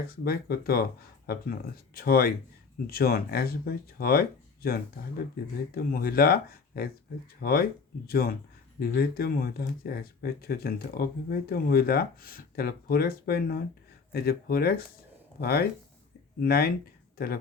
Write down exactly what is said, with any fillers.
x by কত আপনার ছয় জন এক্স বাই ছয় জন তাহলে বিবাহিত মহিলা এক্স বাই ছয় জন বিবাহিত মহিলা হচ্ছে এক্স বাই ছয় জন অবিবাহিত মহিলা তাহলে ফোর এক্স বাই নয় এই যে ফোর এক্স বাই নাইন তাহলে